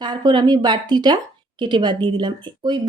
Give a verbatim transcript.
তারপর আমি বাড়তিটা কেটে বাদ দিয়ে দিলাম। ওই